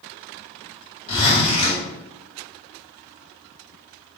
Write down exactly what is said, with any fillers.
(no speech)